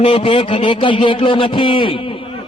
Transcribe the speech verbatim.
એક જ એકલો નથી.